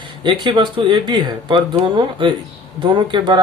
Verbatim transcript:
एक ही वस्तु A B है पर दोनों दोनों के बराबर